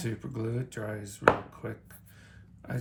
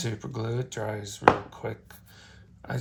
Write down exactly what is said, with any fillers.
super glue. It dries real quick.